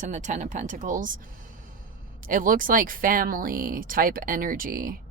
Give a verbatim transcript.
and the Ten of Pentacles. It looks like family type energy.